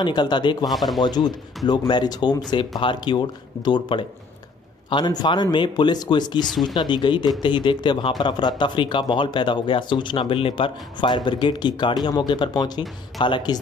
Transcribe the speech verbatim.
निकलता देख वहां पर मौजूद लोग मैरिज होम से बाहर की ओर दौड़ पड़े। आनन फानन में पुलिस को इसकी सूचना दी गई। देखते ही देखते वहां पर अफरा तफरी का माहौल पैदा हो गया। सूचना मिलने पर फायर ब्रिगेड की गाड़ियां मौके पर पहुंची। हालांकि